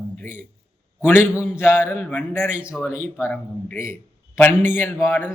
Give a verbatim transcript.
குளிர்பூஞ்சாரல் வண்டரை சோலை பரங்குன்றே பன்னியல் வாடல்